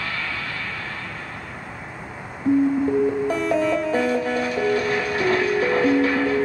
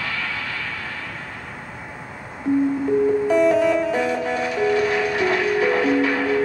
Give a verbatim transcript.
(no speech)